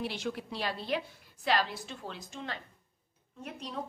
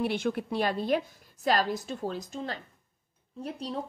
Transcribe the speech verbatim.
Ratio कितनी आ गई है, seven is to four is to nine. ये तीनों